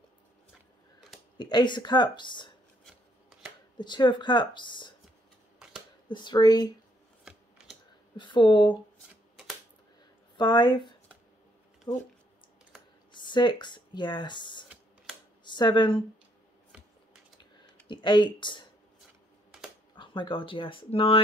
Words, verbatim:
the Ace of Cups, the Two of Cups, the Three, the Four, Five, oh, Six, yes, Seven, the Eight, oh my God, yes, Nine,